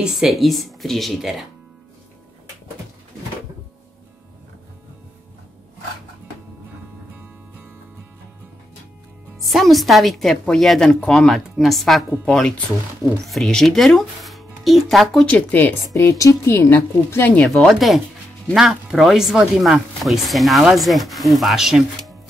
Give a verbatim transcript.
se iz frižidera. Samo stavite po jedan komad na svaku policu u frižideru i tako ćete sprečiti nakupljanje vode na proizvodima koji se nalaze u vašem